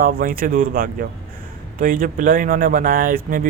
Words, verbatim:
आप वहीं से दूर भाग जाओ। तो ये जो पिलर इन्होंने बनाया है इसमें भी